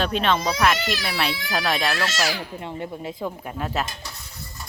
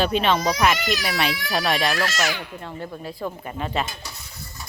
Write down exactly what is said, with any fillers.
พี่น้องบ่พลาดคลิปใหม่ๆสาวหน่อยเดี๋ยวลงไปให้พี่น้องได้เบิ่งได้ชมกันเนาะจ้ะ